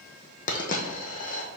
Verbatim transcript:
(no speech)